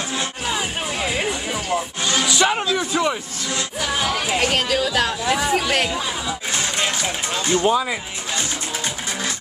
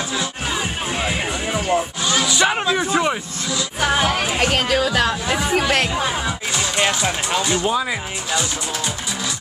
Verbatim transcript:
Shot of your choice! I can't do it without. It's too big. You want it?